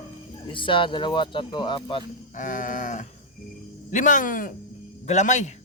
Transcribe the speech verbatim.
Isa, dalawa, tatlo, apat, uh, limang galamay.